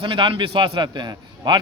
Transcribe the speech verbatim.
संविधान में विश्वास रखते हैं।